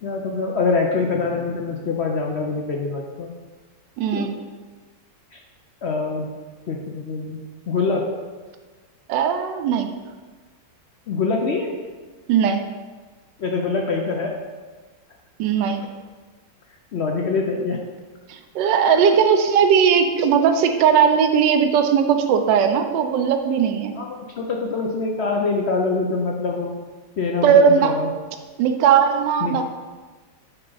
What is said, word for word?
यार तो फिर अगर एक्चुअल पता नहीं तो मैं उसके पास जाऊंगा मुझे पहली बात तो हम्म अ, फिर फिर- फिर- गुल्लक आ, नहीं गुल्लक नहीं है नहीं वैसे गुल्लक कहीं पर है नहीं। लॉजिकली सही है। ल- लेकिन उसमें भी एक मतलब सिक्का डालने के लिए भी तो उसमें कुछ होता है ना, तो गुल्लक भी नहीं है। हाँ छोटा सा तो उसमें कहाँ से निकालोगे तो मतलब वो टेढ़ा तो सा ना, कुछ होगा। निकालना नहीं ना।